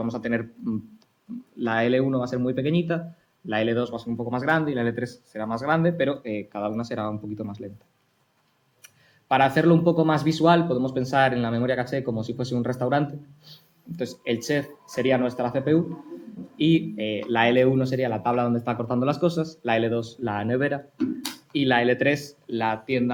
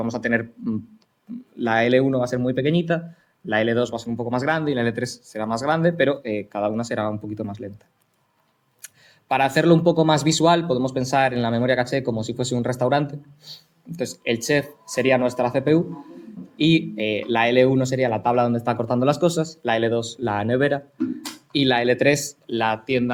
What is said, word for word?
vamos a tener, la L uno va a ser muy pequeñita, la L dos va a ser un poco más grande y la L tres será más grande, pero eh, cada una será un poquito más lenta. Para hacerlo un poco más visual, podemos pensar en la memoria caché como si fuese un restaurante. Entonces, el chef sería nuestra C P U y eh, la L uno sería la tabla donde está cortando las cosas, la L dos la nevera y la L tres la tienda